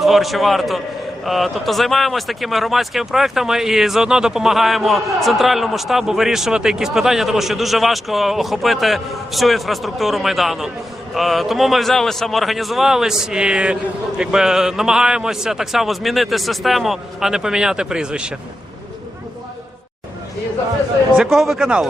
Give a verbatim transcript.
творчу варту. Тобто займаємось такими громадськими проектами і заодно допомагаємо центральному штабу вирішувати якісь питання, тому що дуже важко охопити всю інфраструктуру Майдану. Тому ми взяли, самоорганізувались і якби намагаємося так само змінити систему, а не поміняти прізвище. З якого ви каналу?